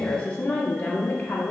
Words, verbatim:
It's nine down in the Calais